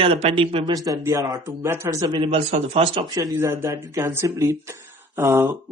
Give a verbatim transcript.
are the pending payments, then there are two methods available. So the first option is that, that you can simply uh,